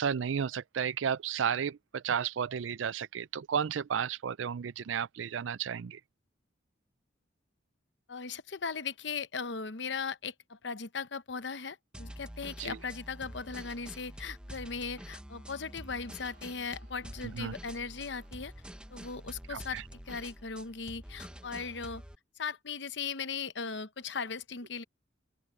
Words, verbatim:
ऐसा नहीं हो सकता है कि आप सारे पचास पौधे ले जा सके, तो कौन से पाँच पौधे होंगे जिन्हें आप ले जाना चाहेंगे? अ, सबसे पहले देखिए, अ, मेरा एक अपराजिता का पौधा है। कहते हैं कि जी। अपराजिता का पौधा लगाने से घर में अ, पॉजिटिव वाइब्स आती हैं, पॉजिटिव हाँ, एनर्जी आती है। तो वो उसको साथ ओके। में कैरी करूँगी। और अ, साथ में जैसे मैंने अ, कुछ हार्वेस्टिंग के लिए